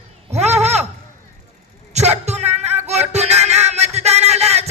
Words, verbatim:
हो हो छोटू नाना गोटू नाना मतदानाला